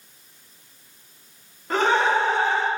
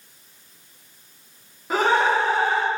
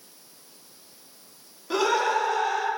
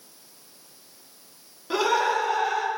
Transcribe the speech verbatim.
(no speech)